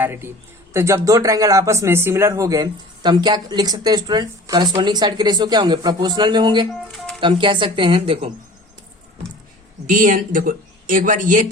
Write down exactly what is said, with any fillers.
तो जब दो ट्रायंगल आपस में सिमिलर हो गए तो हम क्या लिख सकते हैं स्टूडेंट, करस्पॉन्डिंग साइड के रेशियो क्या होंगे, प्रोपोर्शनल में होंगे। तो हम कह सकते हैं देखो डी एन, देखो एक बार ये